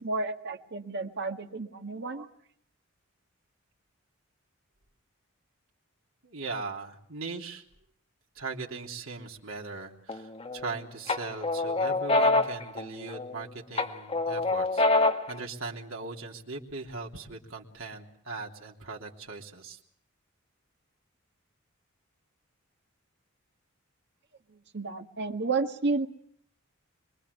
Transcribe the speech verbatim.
more effective than targeting anyone? Yeah, niche targeting seems better. Trying to sell to everyone can dilute marketing efforts. Understanding the audience deeply helps with content, ads, and product choices. So that and once you